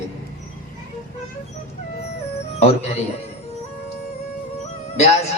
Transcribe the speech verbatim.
और कह रही है ब्यास